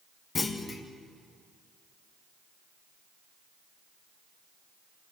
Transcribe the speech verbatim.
(no speech)